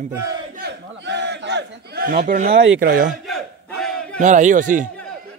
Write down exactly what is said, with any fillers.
No, la pelota estaba al centro. No, pero no era ahí, creo yo. No era ahí, ¿o sí?